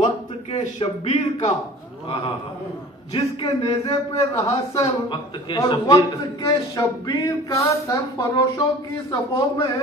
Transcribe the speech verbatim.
वक्त के शब्बीर का, जिसके नेज़े पे रहा सर, और वक्त के शब्बीर का सर फरोशों की सफों में